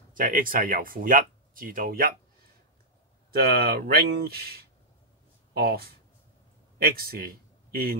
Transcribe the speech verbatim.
即係 x 係由負一至到一。The range of x in